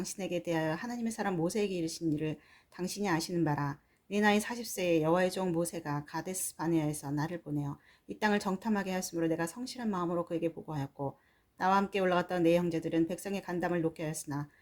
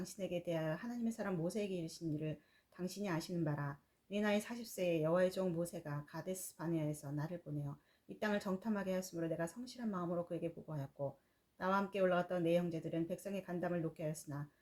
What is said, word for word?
당신에게 대하여 하나님의 사람 모세에게 이르신 일을 당신이 아시는 바라. 내 나이 사십 세에 여호와의 종 모세가 가데스 바네아에서 나를 보내어 이 땅을 정탐하게 하였으므로 내가 성실한 마음으로 그에게 보고하였고 나와 함께 올라갔던 내 형제들은 백성의 간담을 놓게 하였으나